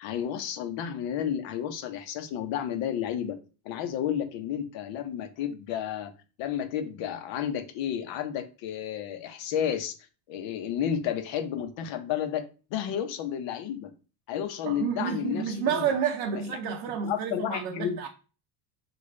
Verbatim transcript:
هيوصل دعم ده، هيوصل احساسنا ودعم ده للعيبه. انا عايز اقول لك ان انت لما تبقى لما تبقى عندك ايه عندك اه احساس اه ان انت بتحب منتخب بلدك، ده هيوصل للعيبه، هيوصل للدعم النفسي. مش معنى ان احنا بنشجع فرقه مختلفه معنى ان احنا